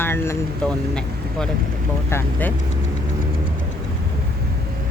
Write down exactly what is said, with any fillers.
ആണെന്ന് തോന്നുന്നത് പോലത്തെ ബോട്ടാണിത്.